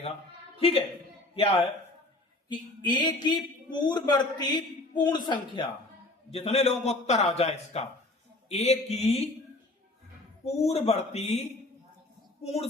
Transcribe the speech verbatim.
ठीक है, क्या है कि ए की पूर्ववर्ती पूर्ण संख्या, जितने लोगों को उत्तर आ जाए इसका, ए की पूर्ववर्ती पूर्ण